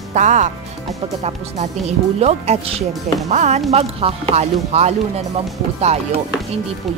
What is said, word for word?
stock. At pagkatapos nating ihulog, at syempre naman, maghahalo-halo na naman po tayo. Hindi po